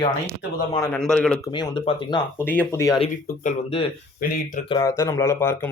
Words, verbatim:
அனைத்து விதமான நண்பர்களுக்குமே வந்து பார்த்திங்கன்னா புதிய புதிய அறிவிப்புகள் வந்து வெளியிட்டிருக்கிறத நம்மளால் பார்க்க